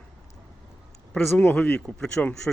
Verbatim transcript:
призовного віку, причому